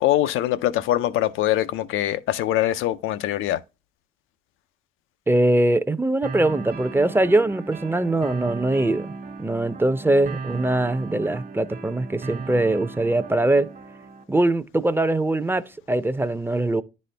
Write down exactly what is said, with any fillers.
o usar una plataforma para poder como que asegurar eso con anterioridad? Eh, es muy buena pregunta, porque, o sea, yo en lo personal no, no, no he ido, ¿no? Entonces, una de las plataformas que siempre usaría para ver, Google, tú cuando abres Google Maps, ahí te salen, ¿no?, los lugares